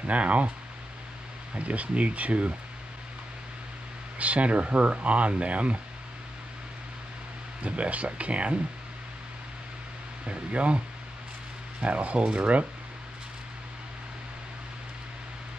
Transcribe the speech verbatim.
Now I just need to center her on them the best I can. There we go. That'll hold her up.